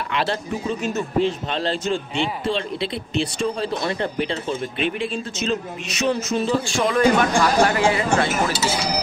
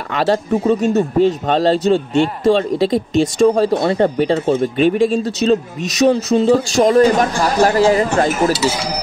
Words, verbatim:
আদার টুকরো কিন্তু বেশ ভালো লাগছিল দেখতে, আর এটাকে টেস্টও হয়তো অনেকটা বেটার করবে। গ্রেভিটা কিন্তু ছিল ভীষণ সুন্দর। চলো এবার হাত লাগাই ট্রাই করে দেখি।